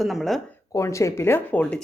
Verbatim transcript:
നമ്മൾ കോൺ ഷേപ്പിൽ ഫോൾഡ്